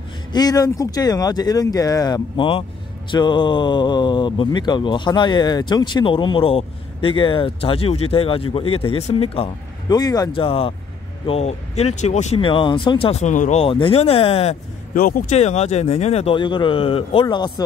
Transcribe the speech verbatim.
이런 국제영화제 이런 게 뭐 저 뭡니까 그 하나의 정치 노름으로 이게 좌지우지 돼 가지고 이게 되겠습니까? 여기가 이제 요 일찍 오시면 성차순으로 내년에 요 국제영화제 내년에도 이거를 올라가서